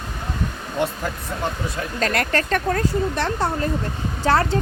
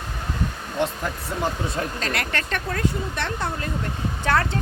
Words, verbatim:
বস্তা কিছু মাত্র ষাট টাকা। একটা একটা করে শুরু দেন তাহলে হবে, যার